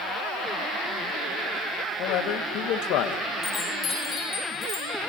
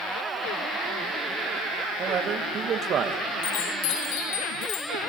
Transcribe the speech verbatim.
However, he will try it.